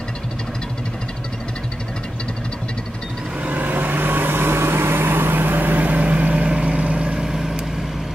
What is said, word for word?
(no speech)